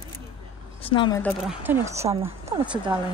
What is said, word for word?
Znamy, dobra, to nie chcemy. To lecę dalej.